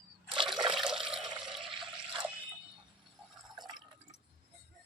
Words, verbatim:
(no speech)